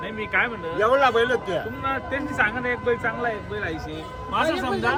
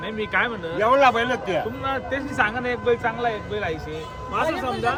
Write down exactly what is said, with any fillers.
नाही मी काय म्हणतो एवढा बैल तुम्हाला त्यांनी सांगा ना एक बैल चांगला एक बैल आहे असं समजा